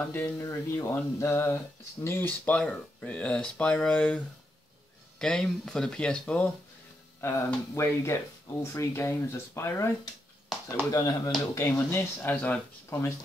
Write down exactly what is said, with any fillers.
I'm doing a review on the new Spyro, uh, Spyro game for the P S four, um, where you get all three games of Spyro. So we're going to have a little game on this, as I've promised